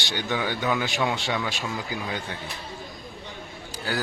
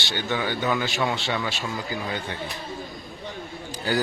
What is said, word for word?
এই ধরনের সমস্যা আমরা সম্মুখীন হয়ে থাকি।